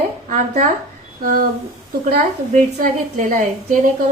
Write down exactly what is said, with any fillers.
अर्धा तुकडा बीटचा घेतलेला आहे, जेणेकरून